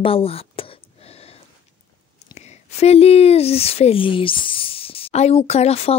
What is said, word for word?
balada. Felizes, felizes. Aí o cara fala